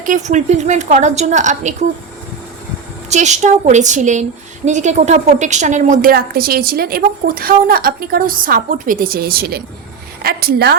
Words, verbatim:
কে fulfilment করার জন্য আপনি খুব চেষ্টাও করেছিলেন, নিজেকে কোথাও প্রোটেকশানের মধ্যে রাখতে চেয়েছিলেন এবং কোথাও না আপনি কারো সাপোর্ট পেতে চেয়েছিলেন। At last